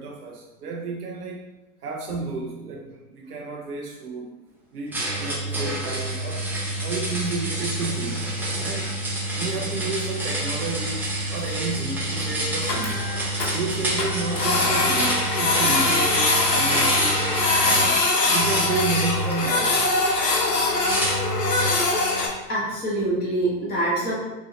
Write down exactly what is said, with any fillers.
of us where we can like have some rules like we cannot waste food, we, we have to save time or all things related to food, and we have to use some technology or anything to save the food. We should be more Absolutely. That's a